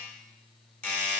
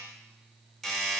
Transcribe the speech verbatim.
(no speech)